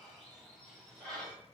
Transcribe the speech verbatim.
(no speech)